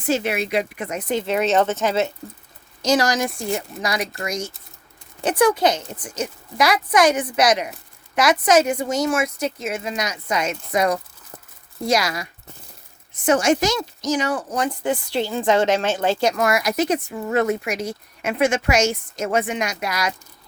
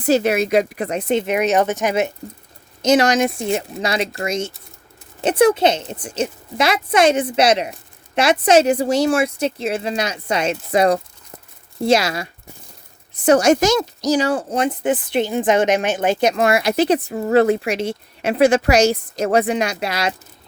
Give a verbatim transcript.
I say very good because I say very all the time, but in honesty, not a great. It's okay. It's it. That side is better. That side is way more stickier than that side. So, yeah. So I think, you know, once this straightens out, I might like it more. I think it's really pretty. And for the price, it wasn't that bad.